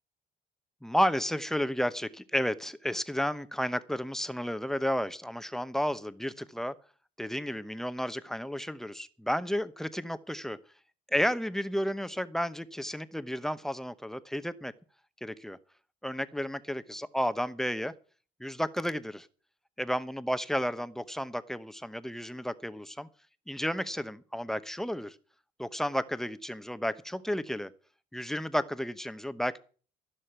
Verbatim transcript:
Maalesef şöyle bir gerçek. Evet, eskiden kaynaklarımız sınırlıydı ve daha yavaştı ama şu an daha hızlı. Bir tıkla dediğin gibi milyonlarca kaynağa ulaşabiliyoruz. Bence kritik nokta şu: Eğer bir bilgi öğreniyorsak bence kesinlikle birden fazla noktada teyit etmek gerekiyor. Örnek vermek gerekirse A'dan B'ye yüz dakikada gidilir. E, ben bunu başka yerlerden doksan dakikaya bulursam ya da yüz yirmi dakikaya bulursam incelemek istedim ama belki şu olabilir: doksan dakikada gideceğimiz yol belki çok tehlikeli. yüz yirmi dakikada gideceğimiz yol belki